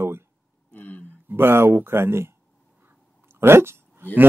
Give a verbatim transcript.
we baawukane right yeah.